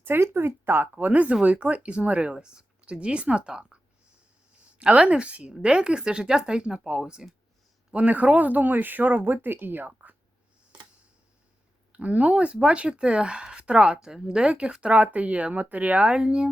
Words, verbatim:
Це відповідь так, вони звикли і змирились. Це дійсно так. Але не всі. В деяких це життя стоїть на паузі. У них роздуми, що робити і як. Ну, ось бачите, втрати. Деяких втрати є матеріальні,